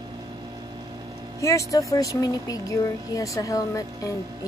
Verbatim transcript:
Here's the first minifigure. He has a helmet and